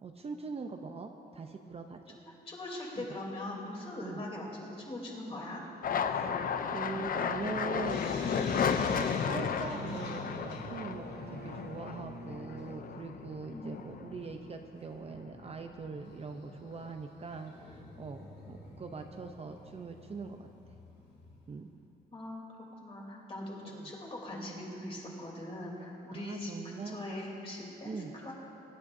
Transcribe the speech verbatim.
어 춤추는 거 뭐? 다시 물어봐줘. 춤 춤을 출 때 그러면 무슨 음악에 맞춰서 춤을 추는 거야? 그 나는 좋아하고 그리고 이제 뭐 우리 애기 같은 경우에는 아이돌 이런 거 좋아하니까 어 그거 맞춰서 춤을 추는 것 같아. 음. 아 그렇구나. 나도 춤추는 거 관심이 늘 있었거든. 우리 집 근처에 혹시 댄스 클럽